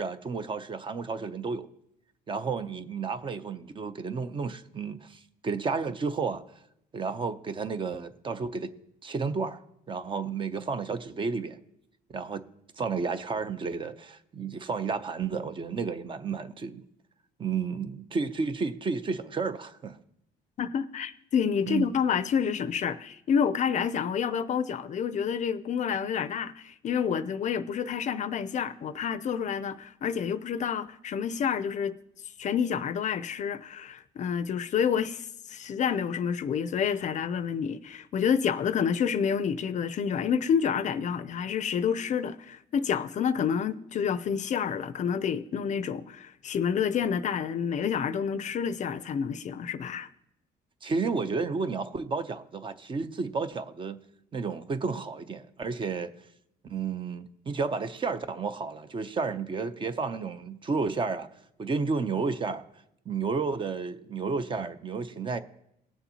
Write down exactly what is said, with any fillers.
啊，中国超市、韩国超市里面都有。然后你你拿回来以后，你就给它弄弄实，嗯，给它加热之后啊，然后给它那个到时候给它切成段儿，然后每个放在小纸杯里边，然后放那个牙签儿什么之类的，一放一大盘子，我觉得那个也蛮蛮最，嗯，最最最最最省事儿吧。对你这个嗯方法确实省事儿，因为我开始还想我要不要包饺子，又觉得这个工作量有点大，因为我我也不是太擅长拌馅儿，我怕做出来呢，而且又不知道什么馅儿就是全体小孩都爱吃，嗯，就是所以我实在没有什么主意，所以才来问问你。我觉得饺子可能确实没有你这个春卷儿，因为春卷儿感觉好像还是谁都吃的，那饺子呢可能就要分馅儿了，可能得弄那种喜闻乐见的大人每个小孩都能吃的馅儿才能行，是吧？其实我觉得，如果你要会包饺子的话，其实自己包饺子那种会更好一点。而且，嗯，你只要把它馅儿掌握好了，就是馅儿你别别放那种猪肉馅儿啊，我觉得你就牛肉馅儿，牛肉的牛肉馅儿、牛肉芹菜